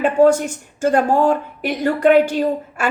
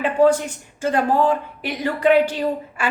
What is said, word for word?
deposits to the more lucrative and